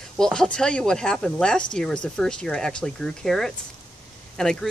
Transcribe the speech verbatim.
Well, I'll tell you what happened. Last year was the first year I actually grew carrots. And I grew